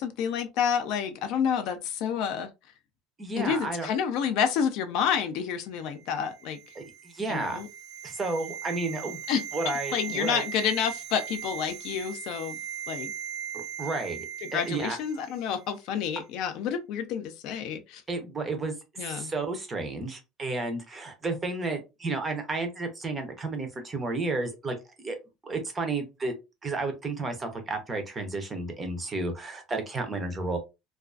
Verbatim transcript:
Something like that, like, I don't know, that's so, uh it Yeah, is, I it's don't kind of really messes with your mind to hear something like that, like, Uh, you yeah. know? So, I mean, uh, what I Like, you're what I not good enough, but people like you, so, like R right, uh, yeah. congratulations? I don't know, how funny, yeah, what a weird thing to say. It wa it was Yeah. so strange, and the thing that you know, and I ended up staying at the company for two more years, like, it it's funny that 'cause I would think to myself, like, after I transitioned into that account manager role